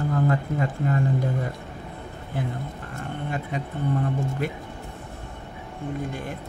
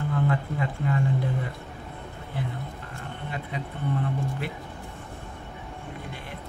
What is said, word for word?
Nangangat-ngat nga ng daga. Yan o, nangangat-ngat ng mga bugwit. Maliliit.